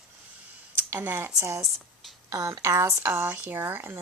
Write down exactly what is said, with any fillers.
And then it says um, as a here, and then